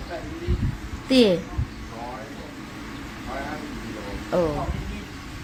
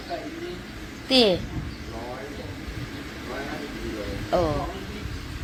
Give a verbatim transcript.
ที่เออ